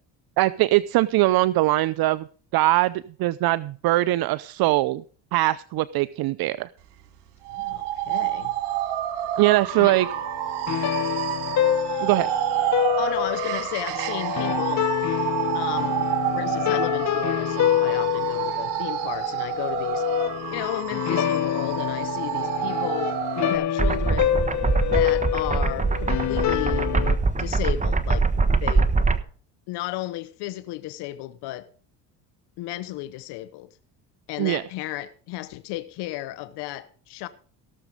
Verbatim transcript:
I think it's something along the lines of God does not burden a soul past what they can bear. Okay. Yeah, I feel like. Go ahead. Oh no, I was gonna say I've seen people. Um, for instance, I live in Florida, so I often go to the theme parks, and I go to these. You know, I'm in Disney World, and I see these people who have children that are completely disabled, like they not only physically disabled but mentally disabled, and that yeah. parent has to take care of that child